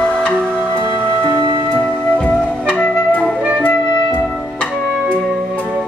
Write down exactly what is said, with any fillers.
(no speech)